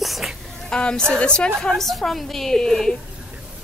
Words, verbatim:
Um, so this one comes from the